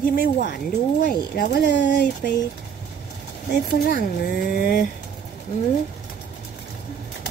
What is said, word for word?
ที่ไม่หวานด้วยเราก็เลยไปได้ฝรั่งนะ